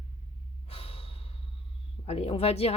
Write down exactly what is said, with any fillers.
Allez, on va dire